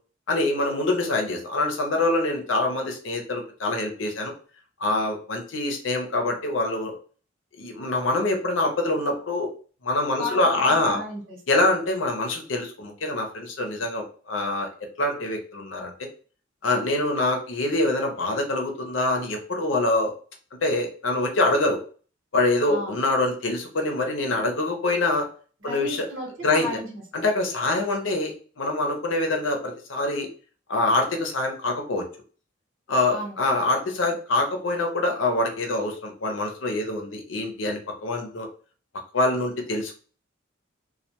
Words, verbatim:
అని మనం ముందుండి సాయం చేస్తాం. అలాంటి సందర్భంలో నేను చాలామంది స్నేహితులకు చాలా హెల్ప్ చేశాను. ఆహ్, మంచి స్నేహం కాబట్టి వాళ్ళు ఈ మన మనం ఎప్పుడైనా ఆపదలో ఉన్నప్పుడు మన మనసులో వాళ్ళు ఆ! కూడా సహాయం ఎలా చేస్తారు. అంటే మన మనసుకు తెలుసు. ముఖ్యంగా నా ఫ్రెండ్స్ నిజంగా ఆహ్, ఎట్లాంటి వ్యక్తులున్నారంటే ఆహ్, నేను నాకు ఏది ఏదైనా బాధ కలుగుతుందా అని ఎప్పుడు వాళ్ళ అంటే నన్ను వచ్చి అడగరు. వాడేదో ఆ! ఉన్నాడు అని తెలుసుకొని మరి నేను అడగకపోయినా కొన్ని విషయ గ్రహించుకొనొచ్చి గ్రహించ సహాయం అంటే చేస్తారు. అక్కడ సహాయం అంటే మనం అనుకునే విధంగా ప్రతిసారి ఆహ్, ఆర్థిక సహాయం కాకపోవచ్చు. ఆహ్, అవును. ఆ! ఆర్థిక సహాయం కాకపోయినా కూడా ఆహ్, వాడికేదో అవసరం. వాడి మనసులో ఏదో ఉంది. ఏంటి అని పక్కవాడిను పక్క వాళ్ళ నుండి తెలుసు